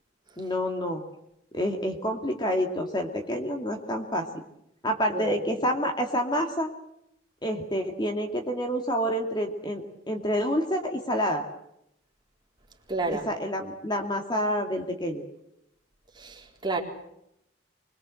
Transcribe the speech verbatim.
No, no, es, es complicadito, ser pequeño no es tan fácil. Aparte de que No. esa, ma- esa masa este, tiene que tener un sabor entre, en- entre dulce y salada, Claro, esa es la, la masa del pequeño. claro.